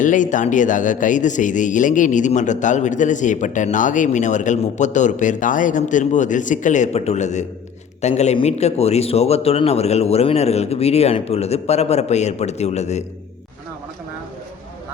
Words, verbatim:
எல்லை தாண்டியதாக கைது செய்து இலங்கை நீதிமன்றத்தால் விடுதலை செய்யப்பட்ட நாகை மீனவர்கள் முப்பத்தோரு பேர் தாயகம் திரும்புவதில் சிக்கல் ஏற்பட்டுள்ளது. தங்களை மீட்க கோரி சோகத்துடன் அவர்கள் உறவினர்களுக்கு வீடியோ அனுப்பியுள்ளது பரபரப்பை ஏற்படுத்தியுள்ளது.